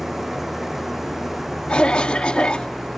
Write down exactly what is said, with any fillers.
(no speech)